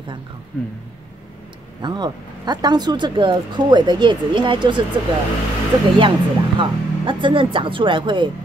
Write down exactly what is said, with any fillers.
地方哈，嗯，然后它当初这个枯萎的叶子应该就是这个这个样子了哈，那真正长出来会